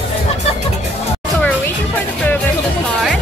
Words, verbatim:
So we're waiting for the program to start.